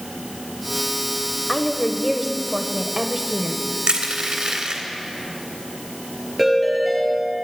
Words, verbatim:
I knew her years before he had ever seen her.